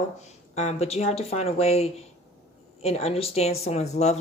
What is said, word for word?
um, but you have to find a way and understand someone's love